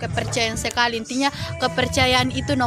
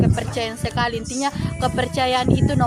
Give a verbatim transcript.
kepercayaan sekali. Intinya kepercayaan itu